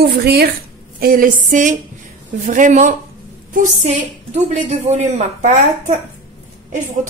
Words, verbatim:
Ouvrir et laisser vraiment pousser, doubler de volume ma pâte et je vous retrouve.